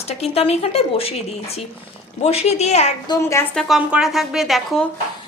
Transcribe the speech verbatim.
মাছটা কিন্তু আমি এখানটায় বসিয়ে দিয়েছি। বসিয়ে দিয়ে একদম গ্যাসটা কম করা থাকবে। দেখো